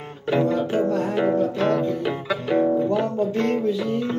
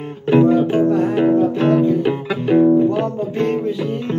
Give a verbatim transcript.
When I put my hand on my back, the one more beer was in.